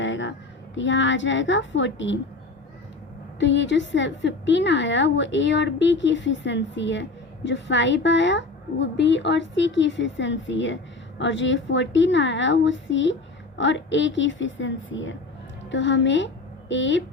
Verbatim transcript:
जाएगा, तो यहाँ आ जाएगा फोर्टीन। तो ये जो फिफ्टीन आया वो ए और बी की एफिशिएंसी है, जो फाइव आया वो बी और सी की एफिशिएंसी है, और जो ये फोर्टीन आया वो सी और ए की एफिशिएंसी है। तो हमें ए